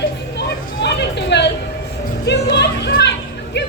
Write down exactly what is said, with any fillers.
It's not falling to well. You work hard. You